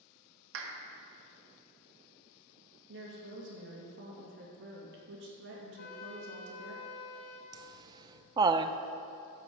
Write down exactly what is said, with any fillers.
Nurse Rosemary fought with her throat, which threatened to close altogether. Hi.